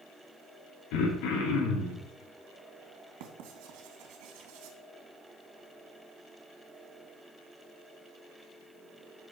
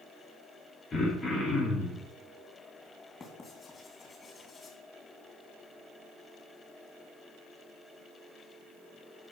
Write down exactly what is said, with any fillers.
(no speech)